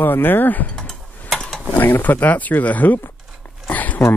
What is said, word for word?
on there. I'm going to put that through the hoop. Or